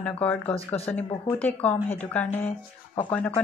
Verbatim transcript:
নগৰত গছ গছনি বহুতে কম, সেইটো কাৰণে অকণ অকণ